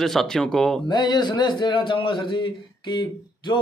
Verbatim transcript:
साथियों को मैं ये संदेश देना चाहूँगा सर जी कि जो